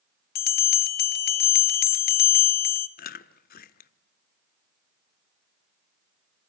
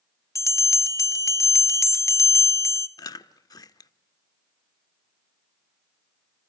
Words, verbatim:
(no speech)